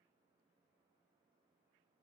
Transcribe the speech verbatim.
(no speech)